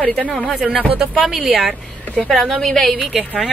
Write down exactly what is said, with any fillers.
Ahorita nos vamos a hacer una foto familiar. Estoy esperando a mi baby que está en